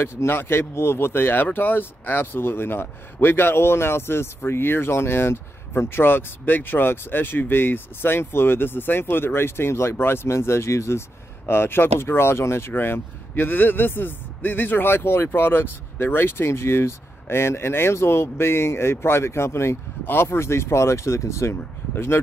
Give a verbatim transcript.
Not capable of what they advertise? Absolutely not. We've got oil analysis for years on end from trucks, big trucks, S U Vs, same fluid. This is the same fluid that race teams like Bryce Menzes uses. Uh, Chuckles Garage on Instagram. Yeah, th this is th these are high quality products that race teams use, and and AMSOIL, being a private company, offers these products to the consumer. There's no